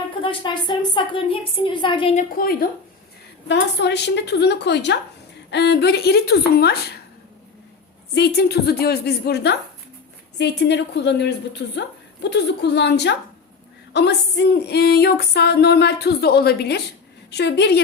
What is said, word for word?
Arkadaşlar sarımsakların hepsini üzerlerine koydum. Daha sonra şimdi tuzunu koyacağım. Ee, böyle iri tuzum var. Zeytin tuzu diyoruz biz burada. Zeytinlere kullanıyoruz bu tuzu. Bu tuzu kullanacağım. Ama sizin e, yoksa normal tuz da olabilir. Şöyle bir